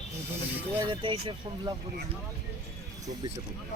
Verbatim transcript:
দু হাজার তেইশে ফর্ম ফিল আপ করেছি, চব্বিশে